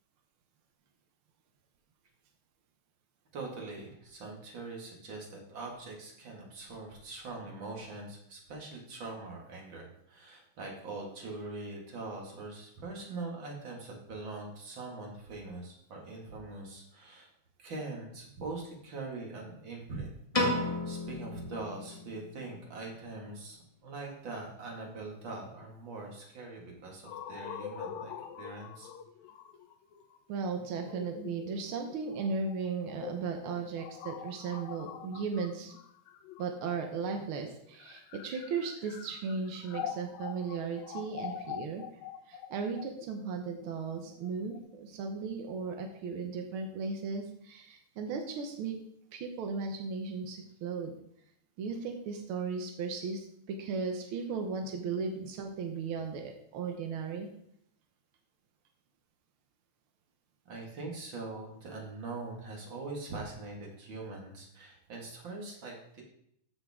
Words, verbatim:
Totally. Some theories suggest that objects can absorb strong emotions, especially trauma or anger, like old jewelry, dolls, or s- personal items that belong to someone famous or infamous can supposedly carry an imprint. Speaking of dolls, do you think items like the Annabelle doll are more scary because of their human like appearance? Well, definitely. There's something unnerving uh, about objects that resemble humans but are lifeless. It triggers this strange mix of familiarity and fear. I read that some haunted dolls move subtly or appear in different places, and that just makes people imaginations explode. Do you think these stories persist because people want to believe in something beyond the ordinary? I think so. The unknown has always fascinated humans, and stories like